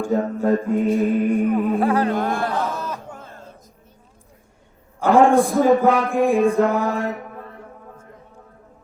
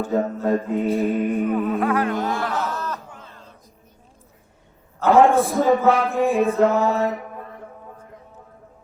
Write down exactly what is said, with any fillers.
আমার রাসূল পাকের জামানায়